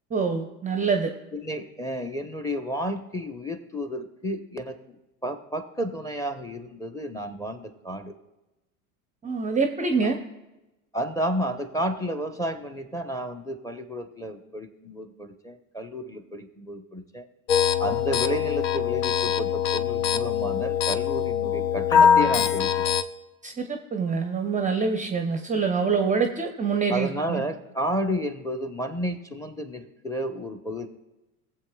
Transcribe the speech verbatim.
ஓ! நல்லது. என்னை அ என்னுடைய வாழ்க்கை உயர்த்துவதற்கு எனக்கு ப பக்க துணையாக இருந்தது நான் வாழ்ந்த காடு. ஓ! அது எப்படிங்க? அந்த ஆமா. அந்த காட்டுல விவசாயம் பண்ணி தான் நான் வந்து பள்ளிக்கூடத்துல படிக்கும்போது படிச்சேன். கல்லூரியில படிக்கும்போது படிச்சேன். அந்த விளைநிலத்தில் விளைவிக்கப்பட்ட பொருள் மூலமா தான் கல்லூரியினுடைய கட்டணத்தையே நான் செலுத்தினேன். சிறப்புங்க. ரொம்ப நல்ல விஷயங்க. சொல்லுங்க. அவ்வளோ உழைச்சு முன்னேறி அதனால இருக்கீங்க. காடு என்பது மண்ணை சுமந்து நிற்கிற ஒரு பகுதி.